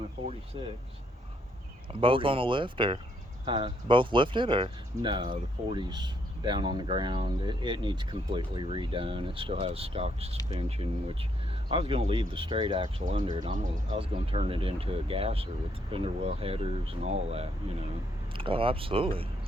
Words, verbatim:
forty-six. Both forty. On a lift, or? Uh, Both lifted, or? No, the forty's down on the ground. It, it needs completely redone. It still has stock suspension, which I was going to leave the straight axle under it. I'm gonna, I was going to turn it into a gasser with the fender well headers and all that, you know. Oh, absolutely.